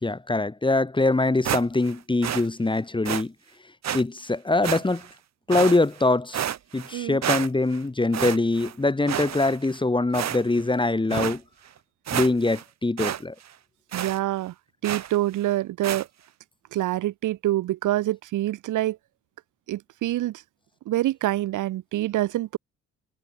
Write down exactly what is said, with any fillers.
Yeah, correct. Yeah, clear mind is something tea gives naturally. It's uh, does not cloud your thoughts. It Mm. shapes them gently. The gentle clarity is one of the reason I love being a teetotaler. Yeah, teetotaler, the clarity too, because it feels like it feels very kind, and tea doesn't